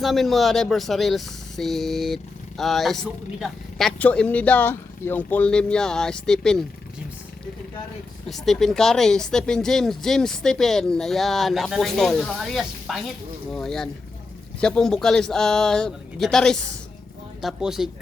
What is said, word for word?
Namin mga driver sa rails si uh, Tacho Imnida. Tacho Imnida, yung full name niya uh, Stephen James. Stephen Carey. Stephen Carey, Stephen James, James Stephen. Ayan, apostol. Alias pangit. Oh, ayan. Siya pong vocalist, uh, guitarist. Tapos si